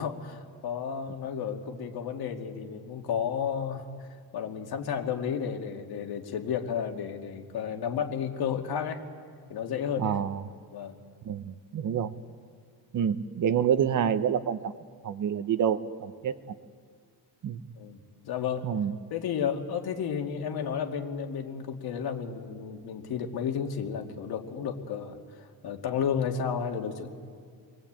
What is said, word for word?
có nói ở công ty có vấn đề gì thì mình cũng có gọi là mình sẵn sàng tâm lý để để để để chuyển việc hay là để để có- nắm bắt những cái cơ hội khác ấy thì nó dễ hơn Ờ, nhỉ. Vâng. ừ, đúng rồi. Ừ, cái ngôn ngữ thứ hai rất là quan trọng, hầu như là đi đâu cũng cần thiết phải. Ừ. Ừ. Dạ vâng. Ừ. Thế thì ờ ờ, thế thì hình như em mới nói là bên bên công ty đấy là mình mình thi được mấy cái chứng chỉ là kiểu được cũng được ờ, ờ, tăng lương hay sao hay là được chữ